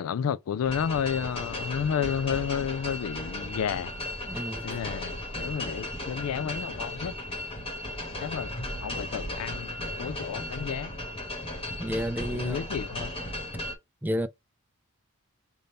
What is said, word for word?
ẩm thực của tôi nó hơi nó hơi hơi hơi hơi bị già. Ừ. Nên là nếu mà để đánh giá mấy nào ngon nhất chắc là không phải tự ăn mỗi chỗ đánh giá. Vậy là đi giới thiệu thôi. Vậy là